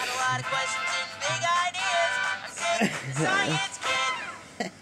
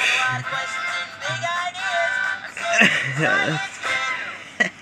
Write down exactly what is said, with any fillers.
A lot of questions and big ideas. I'm serious science kid.